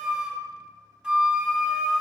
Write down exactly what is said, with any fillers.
(no speech)